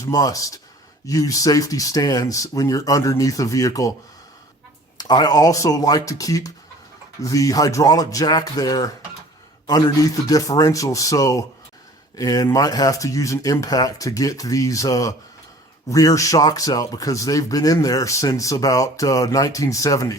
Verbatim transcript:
must use safety stands when you're underneath a vehicle. I also like to keep the hydraulic jack there underneath the differential, so, and might have to use an impact to get these uh, rear shocks out because they've been in there since about uh, nineteen seventy.